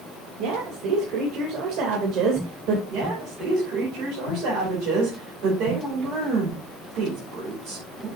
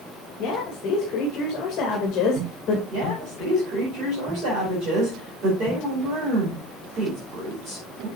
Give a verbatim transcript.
Yes, these creatures are savages, but yes, these creatures are savages, but they will learn these brutes.